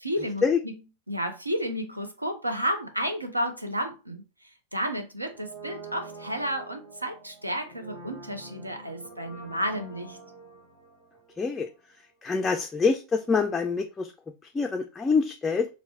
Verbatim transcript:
Viele, Mo Richtig? Mi ja, viele Mikroskope haben eingebaute Lampen. Damit wird das Bild oft heller und zeigt stärkere Unterschiede als bei normalem Licht. Okay. Kann das Licht, das man beim Mikroskopieren einstellt,